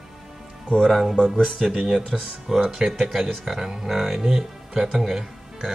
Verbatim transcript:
kurang bagus jadinya, terus gue retake aja sekarang. Nah ini kelihatan nggak ya?